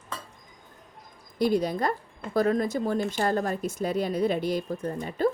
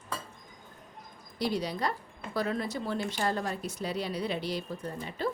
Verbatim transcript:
ఈ విధంగా ఒక రెండు నుంచి మూడు నిమిషాల్లో మనకి స్లరీ అనేది రెడీ అయిపోతుంది అన్నట్టు.